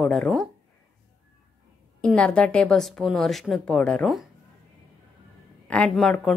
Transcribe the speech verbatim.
powder, ಇನ್ನು ಅರ್ಧ table spoon ಅರಿಶಿನದ powder add ಮಾಡಿಕೊಂಡು